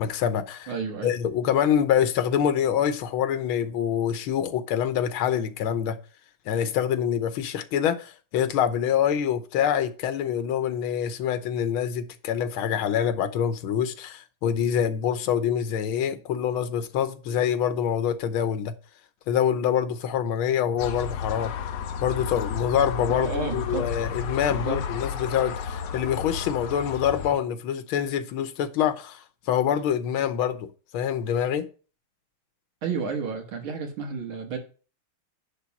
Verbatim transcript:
مكسبة. ايوه ايوه. آه، وكمان بقى يستخدموا الاي اي في حوار ان يبقوا شيوخ، والكلام ده بتحلل الكلام ده. يعني يستخدم ان يبقى في شيخ كده يطلع بالاي اي وبتاع يتكلم، يقول لهم ان سمعت ان الناس دي بتتكلم في حاجة حلال، ابعت لهم فلوس، ودي زي البورصة ودي مش زي ايه، كله نصب في نصب. زي برضو موضوع التداول ده، التداول ده برضو فيه حرمانية، وهو برضو حرام، برضو ط- مضاربة برضو، اه بالظبط وإدمان برضو. بالظبط. الناس بتقعد، اللي بيخش موضوع المضاربة وإن فلوسه تنزل فلوس تطلع، فهو برضو ادمان برضو، فاهم دماغي. ايوه ايوه، كان في حاجه اسمها البات